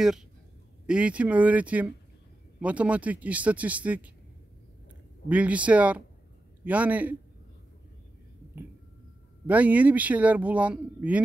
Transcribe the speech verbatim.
eğitim, öğretim, matematik, istatistik, bilgisayar, yani ben yeni bir şeyler bulan, yeni